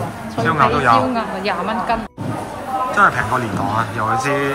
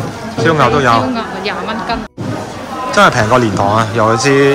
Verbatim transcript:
燒鴨都有，燒鴨廿蚊斤，真係平過蓮塘啊！尤其是